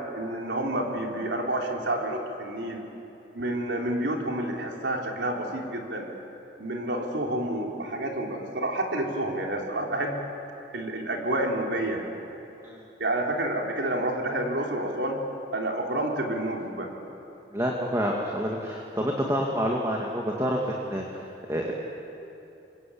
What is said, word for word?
ان هم ب أربعة وعشرين ساعه بينطوا في النيل، من من بيوتهم اللي تحسها شكلها بسيط جدا، من رقصهم وحاجاتهم الصراحه، حتى لبسهم. يعني الصراحه بحب الاجواء النوبيه. يعني انا فاكر قبل كده لما رحت رحله من الاقصر واسوان انا اغرمت بالنوبه. لا طبعا. طب انت تعرف معلومه عن النوبه؟ تعرف ان